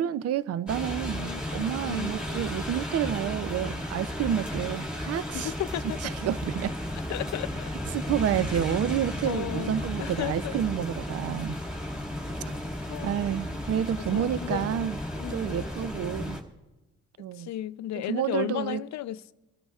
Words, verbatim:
이건 되게 간단해. 엄마 이거 무슨 호텔 가요? 왜 아이스크림 먹게요? 아 진짜 이거 뭐냐? 스포 가야지. 어디 호텔 무슨 호텔 아이스크림 먹으러 가? 아유, 그래도 부모니까 또 예쁘고 또 그치. 근데 애들이 부모들도 얼마나 우리 힘들겠어.